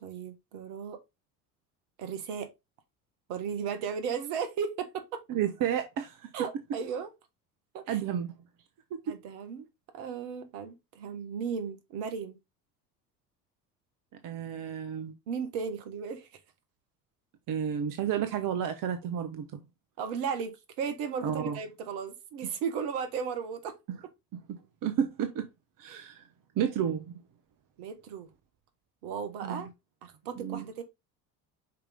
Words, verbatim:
طيب راء. الرساء. وريني بقى تعمليها ازاي. رثاء. ايوه. أدهم. ادهم. آه، ادهم. ميم. مريم. آه ميم تاني خدي بالك. آه مش عايزة أقول لك حاجة والله، آخرها ت مربوطة. اه بالله عليكي كفايه تيه مربوطه، انا اه تعبت خلاص، جسمي كله بقى تيه مربوطه. مترو. مترو. واو بقى. مم. اخبطك مم. واحده تاني.